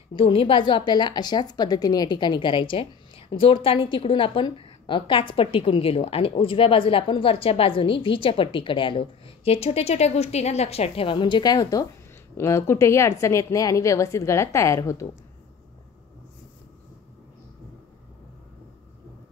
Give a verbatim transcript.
दोन्ही बाजू आपल्याला अशाच पद्धतीने या ठिकाणी करायच्या आहे। जोडताना तिकडून आपण काचपट्टीकडून गेलो आणि उजव्या बाजूला आपण वरच्या बाजूनी व्हीच्या पट्टीकडे आलो। हे छोट्या छोट्या गोष्टी ना लक्षात ठेवा, म्हणजे काय होतं, कुठेही अडचण येत नाही आणि व्यवस्थित गळा तयार होतो।